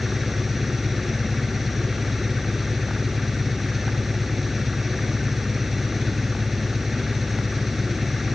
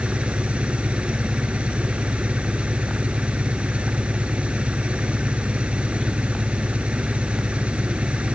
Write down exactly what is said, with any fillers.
(no speech)